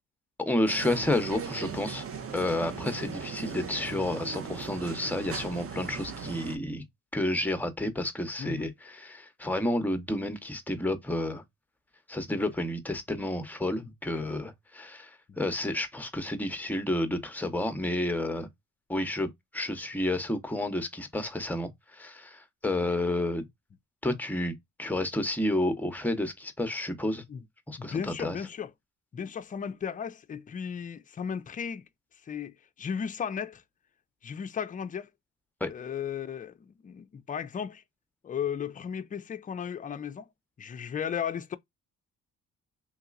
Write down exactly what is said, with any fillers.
On je suis assez à jour, je pense. Heu, après c'est difficile d'être sûr à cent pour cent de ça. Il y a sûrement plein de choses qui que j'ai ratées parce que c'est vraiment le domaine qui se développe, heu, ça se développe à une vitesse tellement folle que, heu, c'est je pense que c'est difficile de de tout savoir. Mais, heu, oui, je je suis assez au courant de ce qui se passe récemment. Heu, toi tu tu restes aussi au au fait de ce qui se passe, je suppose? Je pense que ça Bien sûr, bien t'intéresse? sûr. Bien sûr, ça m'intéresse et puis ça m'intrigue. C'est, j'ai vu ça naître, j'ai vu ça grandir. Ouais, Euh, Par exemple, euh, le premier P C qu'on a eu à la maison, je, je vais aller à l'histoire.